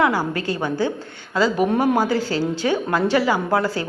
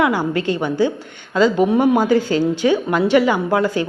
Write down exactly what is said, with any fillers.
அம்பிகை வந்து அதாவது பொம்மை மாதிரி செஞ்சு மஞ்சளில் அம்பாலை செய்வோம்